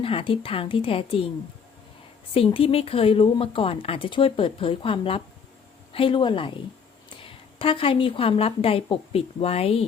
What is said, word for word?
หาทิศทางที่แท้จริงสิ่งที่ไม่เคยรู้มาก่อนอาจจะช่วยเปิดเผยความลับให้รั่วไหลถ้าใครมีความลับใดปกปิดไว้